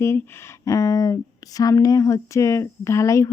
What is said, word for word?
সামনে হচ্ছে ঢালাই